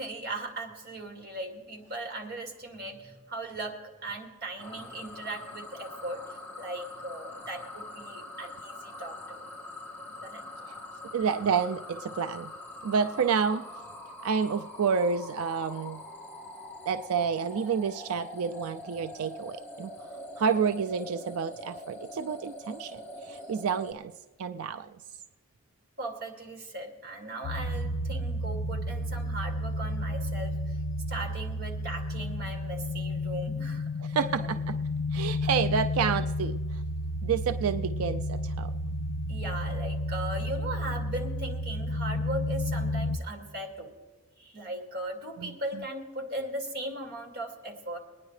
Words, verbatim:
Yeah, absolutely. Like people underestimate how luck and timing interact with effort. Like uh, that would be an easy talk to me. Go ahead. That, then it's a plan. But for now, I'm of course, um, let's say, uh, leaving this chat with one clear takeaway. You know, hard work isn't just about effort; it's about intention, resilience, and balance. Perfectly said. And now I'll think go put in some hard work on myself, starting with tackling my messy room. Hey, that counts too. Discipline begins at home. Yeah, like uh, you know, I've been thinking hard work is sometimes unfair too. Like uh, two people can put in the same amount of effort.